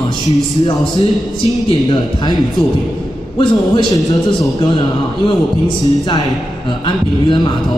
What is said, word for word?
许慈老师经典的台语作品。为什么我会选择这首歌呢？啊，因为我平时在呃安平渔人码头